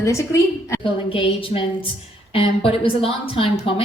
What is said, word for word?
Politically, engagement, um, but it was a long time coming.